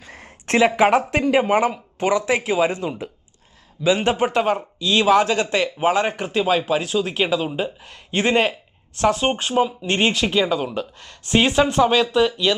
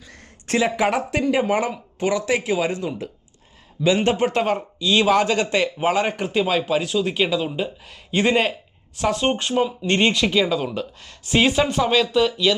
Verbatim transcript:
ചില കടത്തിൻ്റെ മണം പുറത്തേക്ക് വരുന്നുണ്ട്. ബന്ധപ്പെട്ടവർ ഈ വാചകത്തെ വളരെ കൃത്യമായി പരിശോധിക്കേണ്ടതുണ്ട്. ഇതിനെ സസൂക്ഷ്മം നിരീക്ഷിക്കേണ്ടതുണ്ട്. സീസൺ സമയത്ത്